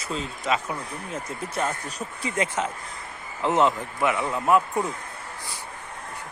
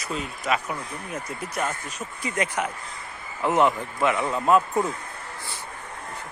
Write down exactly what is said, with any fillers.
শরীরটা এখনো দুনিয়াতে বেঁচে আছে, শক্তি দেখায়। আল্লাহু আকবার। আল্লাহ মাফ করুক।